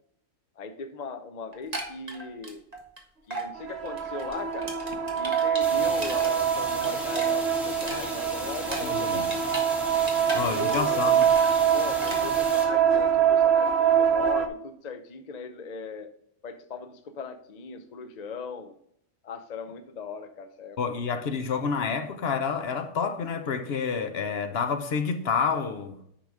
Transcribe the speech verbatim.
Aí teve uma, uma vez que, que não sei o que aconteceu lá, cara, e perdeu a... Olha, ligação. Tudo certinho, que né, ele é, participava dos campeonatinhos, Corujão. Nossa, era muito da hora, cara. Pô, e aquele jogo na época era, era top, né? Porque é, dava pra você editar o,